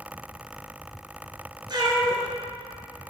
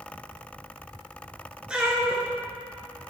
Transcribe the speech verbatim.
(no speech)